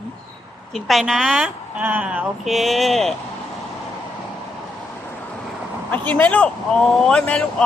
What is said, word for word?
กินไปนะอ่าโอเคมากินไหมลูกโอ้ยแม่ลูก